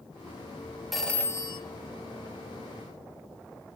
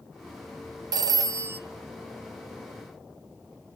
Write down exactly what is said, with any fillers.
(no speech)